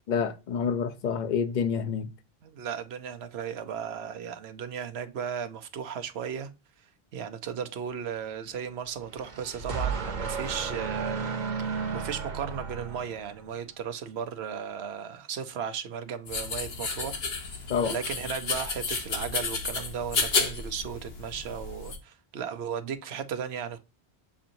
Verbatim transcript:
لا انا عمري ما رحتها، ايه الدنيا هناك؟ لا الدنيا هناك رايقة بقى، يعني الدنيا هناك بقى مفتوحة شوية. يعني تقدر تقول آه، زي مرسى مطروح، بس طبعا مفيش آه، مفيش مقارنة بين المية. يعني مية راس البر آه، صفر على الشمال جنب مية مطروح. طبعا. لكن هناك بقى حتة العجل والكلام ده، وانك تنزل السوق وتتمشى و... لا بيوديك في حتة تانية يعني.